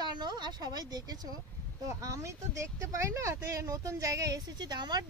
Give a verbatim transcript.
জানো আর সবাই দেখেছো, তো আমি তো দেখতে পাই না, তো নতুন জায়গায় এসেছি, আমার